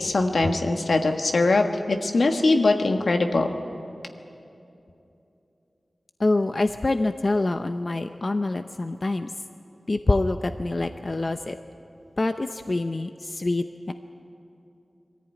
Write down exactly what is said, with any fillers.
sometimes instead of syrup. It's messy but incredible. Oh, I spread Nutella on my omelette sometimes. People look at me like I lost it. But it's creamy, sweet,